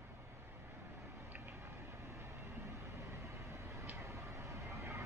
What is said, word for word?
(no speech)